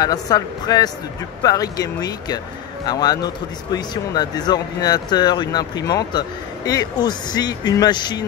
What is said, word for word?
À la salle presse du Paris Game Week. Alors à notre disposition, on a des ordinateurs, une imprimante et aussi une machine